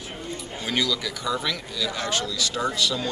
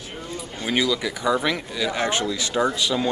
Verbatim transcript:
When you look at carving, it actually starts somewhere